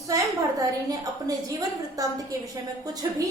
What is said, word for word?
स्वयं भरतारी ने अपने जीवन वृत्तांत के विषय में कुछ भी